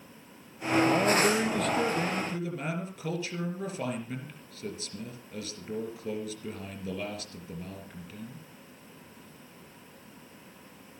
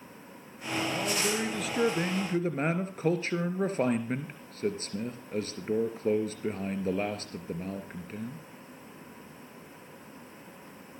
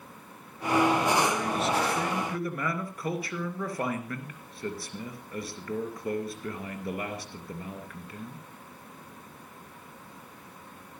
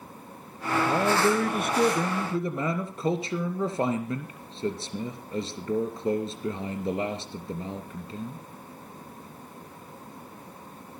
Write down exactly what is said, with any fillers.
"Ah, very disturbing with a man of culture and refinement," said Smith, as the door closed behind the last of the malcontent.